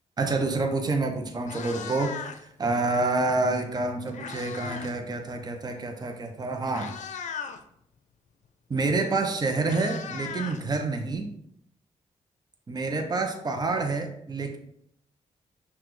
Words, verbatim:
अच्छा दूसरा पूछे, मैं पूछ रहा हूँ, चलो रुको। आ, कौन सा पूछे, कहाँ, क्या क्या था, क्या था, क्या था, क्या था, हाँ। मेरे पास शहर है लेकिन घर नहीं, मेरे पास पहाड़ है लेकिन,